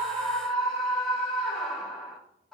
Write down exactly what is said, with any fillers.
(no speech)